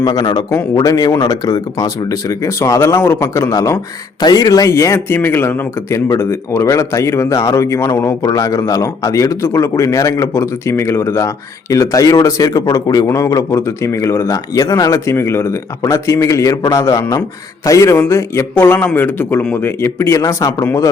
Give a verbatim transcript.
நடக்கும், உடனேவும் நடக்கிறதுக்கு பாசிபிலிட்டிஸ் இருக்குது. ஸோ அதெல்லாம் ஒரு பக்கம் இருந்தாலும் தயிரில் ஏன் தீமைகள் வந்து நமக்கு தென்படுது? ஒருவேளை தயிர் வந்து ஆரோக்கியமான உணவுப் பொருளாக இருந்தாலும் அது எடுத்துக்கொள்ளக்கூடிய நேரங்களை பொறுத்து தீமைகள் வருதா, இல்லை தயிரோடு சேர்க்கப்படக்கூடிய உணவுகளை பொறுத்து தீமைகள் வருதா, எதனால் தீமைகள் வருது? அப்படின்னா தீமைகள் ஏற்படாத வண்ணம் தயிரை வந்து எப்போல்லாம் நம்ம எடுத்துக்கொள்ளும் போது, எப்படியெல்லாம் சாப்பிடும் போது